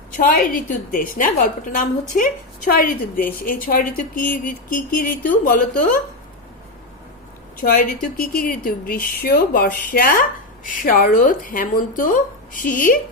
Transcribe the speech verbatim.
ছয় ঋতুর দেশ না, গল্পটার নাম হচ্ছে ছয় ঋতুর দেশ। এই ছয় ঋতু কি কি কি ঋতু বলতো? ছয় ঋতু কি কি ঋতু? গ্রীষ্ম, বর্ষা, শরৎ, হেমন্ত, শীত,